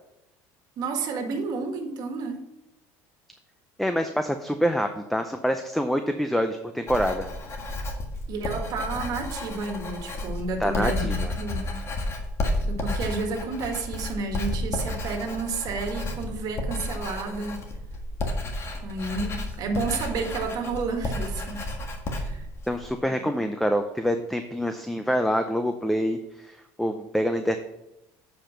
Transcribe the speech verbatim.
Nossa, ela é bem longa então, né? É, mas passa super rápido, tá? São, parece que são oito episódios por temporada. E ela tá na ativa ainda, tipo, ainda Tá na tem. ativa. Porque às vezes acontece isso, né? A gente se apega numa série e quando vê é cancelada. Aí é bom saber que ela tá rolando, assim. Então, super recomendo, Carol. Se tiver tempinho assim, vai lá, Globoplay, ou pega na internet